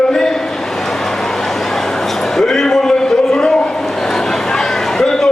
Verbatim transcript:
గరీబులను దోచుడు